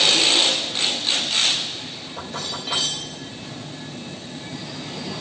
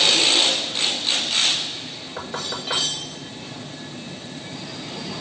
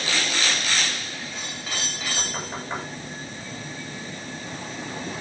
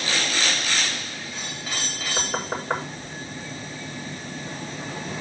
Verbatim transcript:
(no speech)